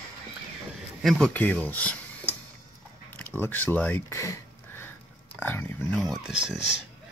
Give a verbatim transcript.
Input cables. Looks like, I don't even know what this is.